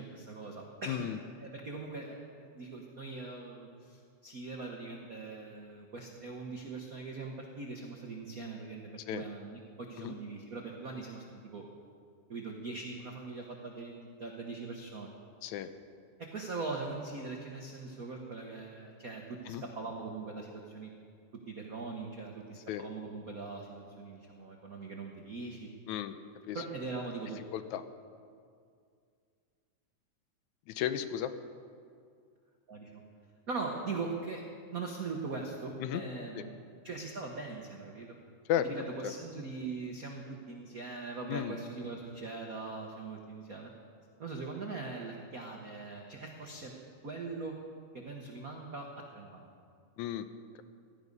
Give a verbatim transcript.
questa cosa. Mh. Eh, perché comunque dico noi, uhm, si vedeva praticamente queste undici persone che siam partite, siamo stati insieme praticamente per Sì. due anni, poi ci siamo Mh-mh. divisi, però per due anni siamo stati tipo, capito, dieci una famiglia fatta de da da dieci persone. Sì. E questa cosa considera, cioè nel senso calcola che cioè tutti Mh-mh. scappavamo comunque da situazioni tutti terroni, cioè tutti Sì. scappavamo comunque da situazioni, diciamo, economiche non felici, Mh, però ed capisco. eravamo tipo tu Difficoltà. Dicevi scusa? Ah diciamo no, no, dico che nonostante tutto questo, Mh-mh. Sì. ehm, cioè si stava bene insieme, capito? Ti Certo, ripeto quel cer senso di siamo tutti insieme, vabbè Mh. qualsiasi cosa succeda siamo tutti insieme. Non so, secondo me è la chiave, cioè è forse quello che penso mi manca a trenta anni. Mh, ca